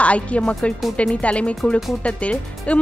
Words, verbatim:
ஐக்கிய மக்கள் கூட்டணி தலைமை குழு கூட்டத்தில்